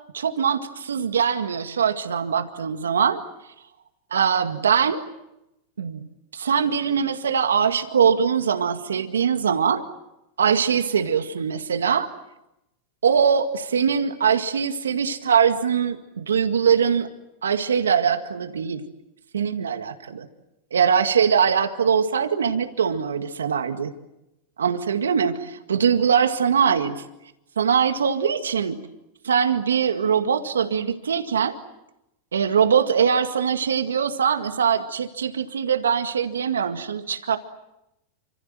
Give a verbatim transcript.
çok mantıksız gelmiyor şu açıdan baktığım zaman. Ee, ben sen birine mesela aşık olduğun zaman, sevdiğin zaman Ayşe'yi seviyorsun mesela. O senin Ayşe'yi seviş tarzın, duyguların Ayşe'yle alakalı değil, seninle alakalı. Eğer Ayşe'yle alakalı olsaydı Mehmet de onu öyle severdi. Anlatabiliyor muyum? Bu duygular sana ait. Sana ait olduğu için sen bir robotla birlikteyken e, robot eğer sana şey diyorsa mesela ChatGPT ile ben şey diyemiyorum şunu çıkart